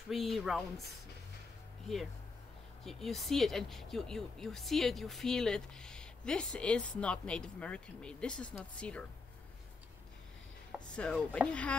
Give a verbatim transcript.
three rounds here. You, you see it, and you, you, you see it, you feel it. This is not Native American made. This is not cedar. So when you have